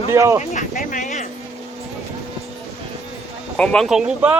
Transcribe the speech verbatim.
เดียวข้างหลังได้ไหมอ่ะความหวังของบูบ้า